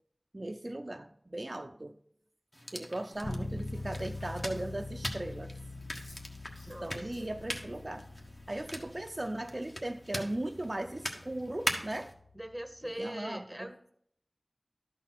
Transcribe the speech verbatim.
nesse lugar, bem alto. Ele gostava muito de ficar deitado olhando as estrelas. Então ele ia para esse lugar. Aí eu fico pensando, naquele tempo que era muito mais escuro, né? Devia ser... É,